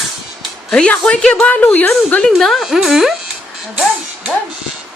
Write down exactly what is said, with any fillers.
Ay, ako ay kebalo yan. Galing na. Mm-mm.